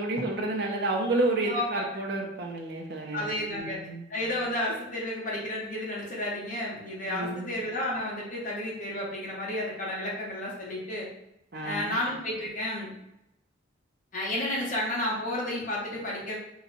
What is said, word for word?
அப்படி சொல்றது நல்லது. அவங்களும் ஒரு ஆமா. எதிர்பார்ப்போட இருப்பாங்க இல்லையா சில நேரங்கள்ல. அதேதாங்க. ம். ஏதோ வந்து அரசு தேர்வுக்கு படிக்கிறேன்னு எதுவும் நெனச்சிராதீங்க. இது அரசு ம். தேர்வு தான். ஆனா வந்துட்டு தகுதி தேர்வு அப்படிங்கிற மாரி அதுக்கான விளக்கங்கள்லாம் சொல்லிட்டு, அ ஆ. நானும் போயிட்டுருக்கேன். அ என்ன நெனச்சாங்கன்னா, நான் போறதையும் பார்த்துட்டு படிக்க